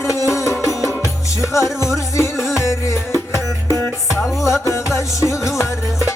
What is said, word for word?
Çıkar vur zilleri, salladı kaşıkları.